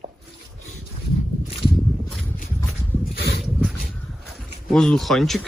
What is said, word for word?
Воздуханчик.